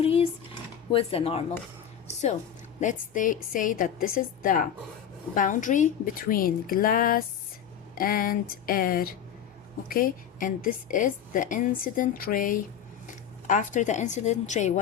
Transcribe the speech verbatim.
with the normal. So let's say that this is the boundary between glass and air, okay, and this is the incident ray. After the incident ray, what